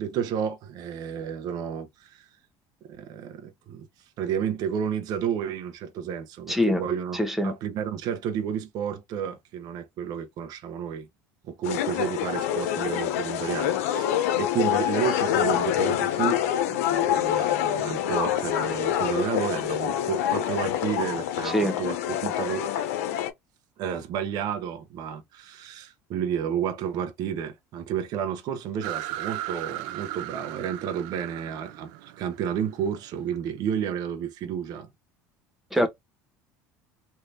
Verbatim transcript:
Detto ciò, ehm, sono, ehm, praticamente colonizzatori in un certo senso, perché Sì, sì, vogliono sì. applicare un certo tipo di sport che non è quello che conosciamo noi, o comunque sia di fare sport nei momenti invernali. E quindi praticamente siamo abituati qui, ehm, sport quattro partite perché Sì. tanto qualche risultato, ehm, sbagliato, ma voglio dire dopo quattro partite, anche perché l'anno scorso invece era stato molto molto bravo, era entrato bene a a campionato in corso, quindi io gli avrei dato più fiducia. Cer